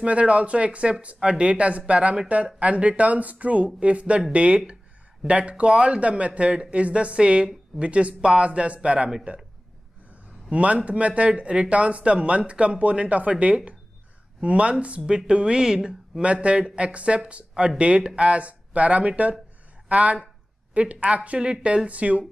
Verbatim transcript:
method also accepts a date as a parameter and returns true if the date that called the method is the same which is passed as parameter. Month method returns the month component of a date. Months between method accepts a date as parameter and it actually tells you